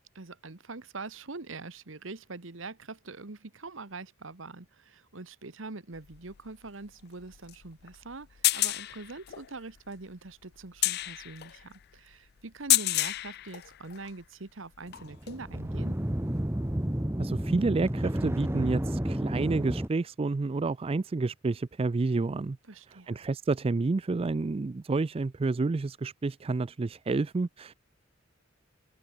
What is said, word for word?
Also anfangs war es schon eher schwierig, weil die Lehrkräfte irgendwie kaum erreichbar waren. Und später mit mehr Videokonferenzen wurde es dann schon besser, aber im Präsenzunterricht war die Unterstützung schon persönlicher. Wie können denn Lehrkräfte jetzt online gezielter auf einzelne Kinder eingehen? Also viele Lehrkräfte bieten jetzt kleine Gesprächsrunden oder auch Einzelgespräche per Video an. Verstehe. Ein fester Termin für ein solch ein persönliches Gespräch kann natürlich helfen.